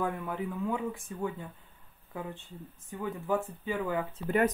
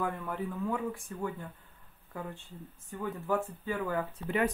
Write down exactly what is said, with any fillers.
С вами Марина Морлок. Сегодня, короче, сегодня двадцать первое октября.